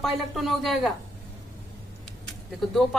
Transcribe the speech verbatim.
Electron हो जाएगा। देखो दो